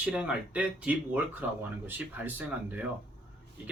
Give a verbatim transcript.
실행할 때 딥워크라고 하는 것이 발생한대요. 이게